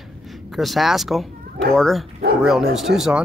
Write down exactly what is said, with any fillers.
Chris Haskell, reporter, Real News Tucson.